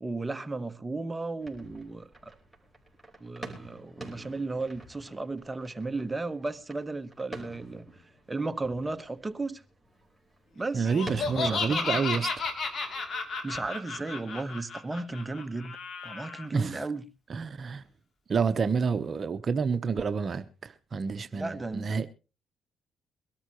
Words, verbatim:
ولحمه مفرومه و... و... وبشاميل اللي هو الصوص الابيض بتاع البشاميل ده، وبس بدل الط- ال- ال- المكرونات حط كوسه بس. غريبة شوية، غريبة أوي يا اسطى. مش عارف ازاي والله، بس طعمها كان جامد جدا، طعمها كان جميل قوي. لو هتعملها و- وكده ممكن أجربها معاك، ما عنديش لا مانع ده انت، نهائي.